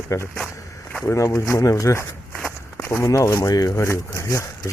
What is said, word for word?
Каже, ви, мабуть, мене вже поминали моєю горілкою. Я